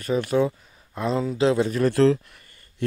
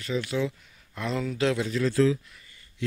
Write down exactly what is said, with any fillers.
आनंद प्रजलतो